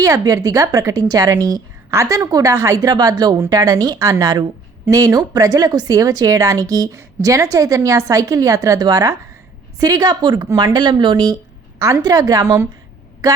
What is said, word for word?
అభ్యర్థిగా ప్రకటించారని, అతను కూడా హైదరాబాద్లో ఉంటాడని అన్నారు. నేను ప్రజలకు సేవ చేయడానికి జన చైతన్య సైకిల్ యాత్ర ద్వారా సిరిగాపూర్ మండలంలోని అంత్రా గ్రామం